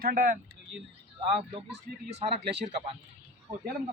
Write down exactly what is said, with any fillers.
ठंडा है, ये आप लोग इसलिए कि ये सारा ग्लेशियर का पानी और झेलम का